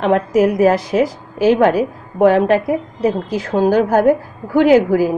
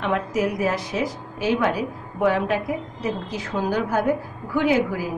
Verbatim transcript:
আমার তেল দেওয়া শেষ। এইবারে বয়ামটাকে দেখুন কি সুন্দরভাবে ঘুরিয়ে ঘুরিয়ে